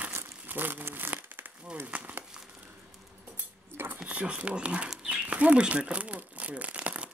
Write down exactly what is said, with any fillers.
Ой. Все сложно. Ну, обычная коробка, такой